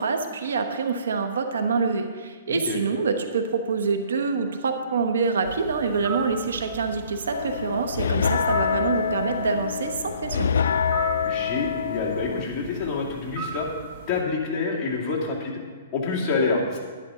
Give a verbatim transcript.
phrase, puis après on fait un vote à main levée. Et OK. sinon, bah, tu peux proposer deux ou trois plans B rapides hein, et vraiment laisser chacun indiquer sa préférence et comme ça, ça va vraiment vous permettre d'avancer sans pression. Génial. Bah écoute, je vais noter ça dans ma to-do list là. Table éclair et le vote rapide. En plus, ça a l'air